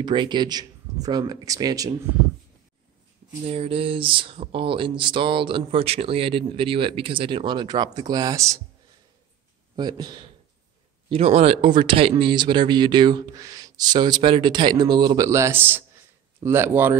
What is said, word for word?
breakage from expansion. There it is, all installed. Unfortunately, I didn't video it because I didn't want to drop the glass. But you don't want to over tighten these, whatever you do. So it's better to tighten them a little bit less. Let water